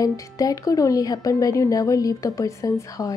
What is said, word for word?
And that could only happen when you never leave the person's heart.